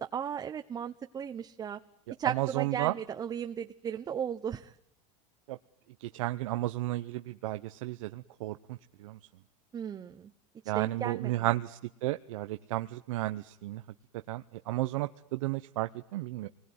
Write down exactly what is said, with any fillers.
A, evet, mantıklıymış ya. Ya, Hiç aklıma Amazon'da gelmedi. Alayım dediklerim de oldu. ya, geçen gün Amazon'la ilgili bir belgesel izledim. Korkunç, biliyor musun? Hımm. Hiç denk Yani, bu gelmedim. mühendislikte, ya, reklamcılık mühendisliğinde hakikaten, eee, Amazon'a tıkladığında hiç fark ettin mi bilmiyorum.